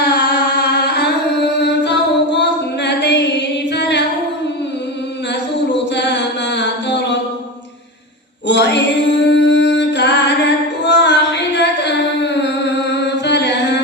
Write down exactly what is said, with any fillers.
فوق اثنتين فلهن ثلثا ما ترك وإن